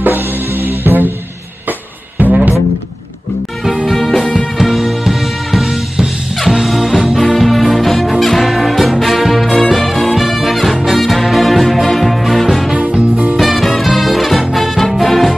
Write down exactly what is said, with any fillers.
(no speech)